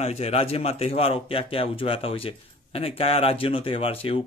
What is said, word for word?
આવે છે. રાજ્યમાં તહેવારો ક્યાં ક્યાં ઉજવાતા હોય છે અને કયા રાજ્યનો તહેવાર છે એવું